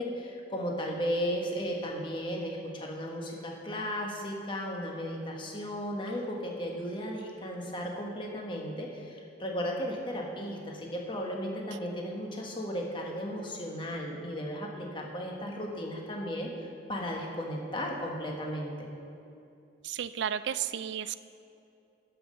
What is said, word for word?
como tal vez eh, también escuchar una música clásica, una meditación, algo que te ayude a descansar completamente. Recuerda que eres terapista, así que probablemente también tienes mucha sobrecarga emocional y debes aplicar pues estas rutinas también para desconectar completamente. Sí, claro que sí.